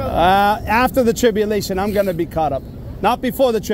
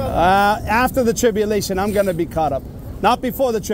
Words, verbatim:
Uh, after the tribulation, I'm going to be caught up. Not before the tribulation.